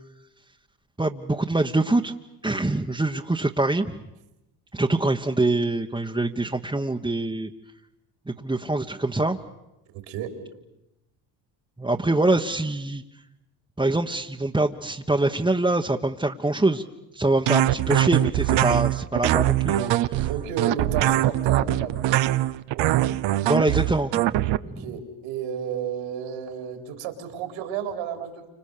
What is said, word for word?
Pas beaucoup de matchs de foot, juste du coup ceux de Paris. Surtout quand ils font des. Quand ils jouent la Ligue des Champions ou des, des Coupes de France, des trucs comme ça. Ok. Après, voilà, si. Par exemple, s'ils vont perdre, s'ils perdent la finale, là, ça va pas me faire grand-chose. Ça va me faire un petit peu chier, mais tu sais, c'est pas, c'est pas la mort non plus. Ok, ok, t'es un supporter implacable. Voilà, exactement. Ok. Et euh... donc ça te procure rien d'en regarder un match de